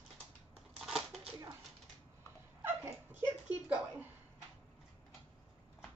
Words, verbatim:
There we go. Okay, kids, keep going.